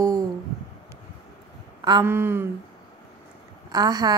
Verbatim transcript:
అం అహ